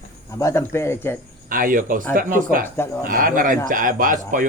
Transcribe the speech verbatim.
Batang P L C. Ayo kau start mau start. Ah, narancak bahas payo